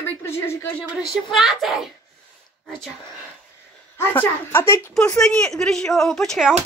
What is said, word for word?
Byť, protože říkal, že bude ještě práce. Ača. Ača. A teď poslední, když, oh, počkej, já ho